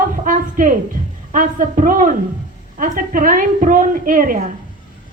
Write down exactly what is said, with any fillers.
of our state as a prone, as a crime-prone area.